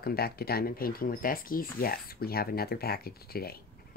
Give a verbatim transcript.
Welcome back to Diamond Painting with Eskies. Yes, we have another package today.